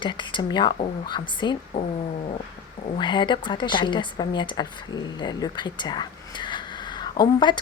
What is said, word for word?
تاع ثلاثمية وخمسين وهذا تاع سبعمية ألف لو بري تاعه. ومن بعد